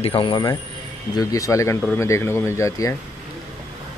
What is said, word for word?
दिखाऊंगा मैं, जो कि इस वाले कंट्रोल में देखने को मिल जाती है।